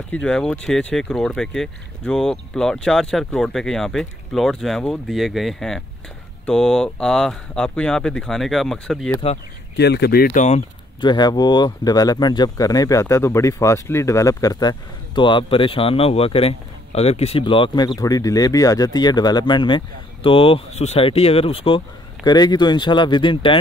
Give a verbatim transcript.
बाकी जो है वो छः छः करोड़ रुपए के जो प्लॉट चार चार करोड़ रुपए के यहाँ पे प्लॉट जो हैं वो दिए गए हैं। तो आ, आपको यहाँ पे दिखाने का मकसद ये था कि अल कबीर टाउन जो है वो डेवलपमेंट जब करने पे आता है तो बड़ी फास्टली डेवलप करता है, तो आप परेशान ना हुआ करें। अगर किसी ब्लॉक में थोड़ी डिले भी आ जाती है डेवलपमेंट में तो सोसाइटी अगर उसको करेगी तो इंशाल्लाह विद इन टेन